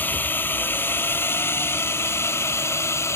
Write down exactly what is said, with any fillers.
(no speech)